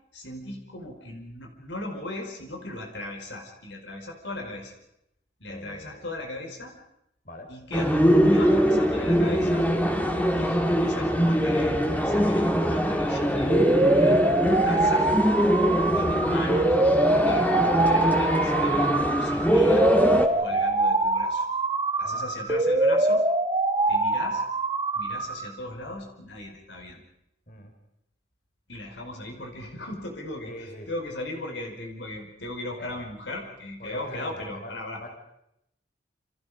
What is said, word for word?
sentís como que no, no lo movés, sino que lo atravesás. Y le atravesás toda la cabeza. Le atravesás toda la cabeza. Vale. Y queda atravesando la cabeza. Colgando de tu brazo. Haces hacia atrás el brazo, te mirás, mirás hacia todos lados y nadie te está viendo. Y la dejamos ahí porque justo tengo que, sí, sí. Tengo que salir porque tengo, porque tengo que ir a buscar a mi mujer, que, que habíamos quedado, pero para, para.